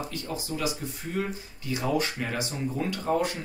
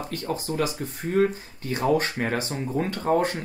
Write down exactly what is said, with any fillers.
habe ich auch so das Gefühl, die rauscht mehr. Da ist so ein Grundrauschen